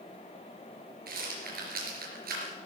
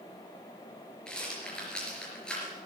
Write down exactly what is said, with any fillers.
(no speech)